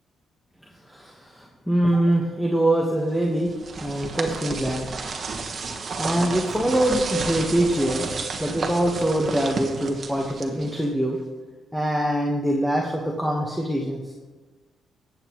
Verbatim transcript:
Mm, it was a really uh, interesting blend, and it followed J but it also delved into the political intrigue and the lives of the common citizens.